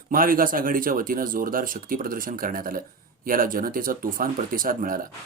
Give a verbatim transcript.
महाविकास आघाडीच्या वतीनं जोरदार शक्ती प्रदर्शन करण्यात आलं. याला जनतेचा तुफान प्रतिसाद मिळाला.